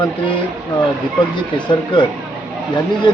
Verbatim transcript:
मंत्री दीपकजी केसरकर यांनी जे